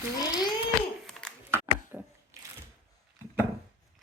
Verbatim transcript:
Okay.